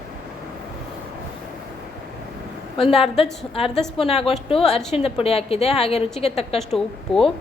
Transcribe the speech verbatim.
ಒಂದು ಅರ್ಧ ಅರ್ಧ ಸ್ಪೂನ್ ಆಗುವಷ್ಟು ಅರಿಶಿಣದ ಪುಡಿ ಹಾಕಿದೆ. ಹಾಗೆ ರುಚಿಗೆ ತಕ್ಕಷ್ಟು ಉಪ್ಪು,